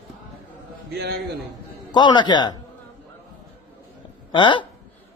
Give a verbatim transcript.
কও না কে হ্যাঁ